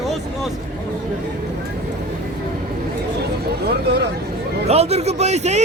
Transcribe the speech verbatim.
Olsun olsun. Doğru doğru. Kaldır kupayı Seyit.